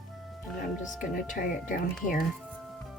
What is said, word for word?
And I'm just going to tie it down here.